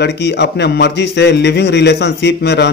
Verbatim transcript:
लड़की अपने मर्जी से लिविंग रिलेशनशिप में रहने